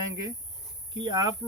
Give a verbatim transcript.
कि आप